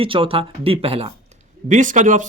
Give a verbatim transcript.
चौथा डी पहला। बीस का जो ऑप्शन